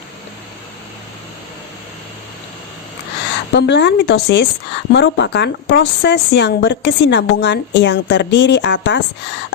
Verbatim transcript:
Pembelahan mitosis merupakan proses yang berkesinambungan yang terdiri atas